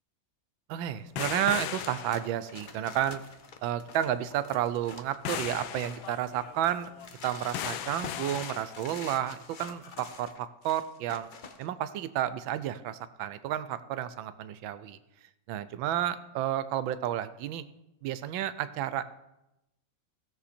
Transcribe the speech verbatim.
Oke, sebenarnya itu sah-sah aja sih, karena kan, eee, kita nggak bisa terlalu mengatur ya apa yang kita rasakan, kita merasa canggung, merasa lelah, itu kan faktor-faktor yang memang pasti kita bisa aja rasakan, itu kan faktor yang sangat manusiawi. Nah, cuma, eee, kalau boleh tahu lagi nih, biasanya acara